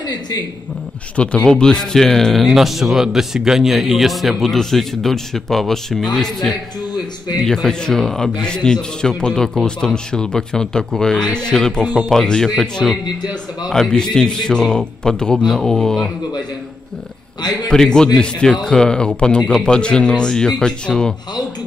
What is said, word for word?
что-то в области нашего достигания, и если я буду жить дольше по вашей милости, я хочу объяснить все под руководством Шрилы Бхактивинода Тхакура и Шрилы Прабхупады. Я хочу объяснить все подробно о пригодности к Рупануга Баджану. Я хочу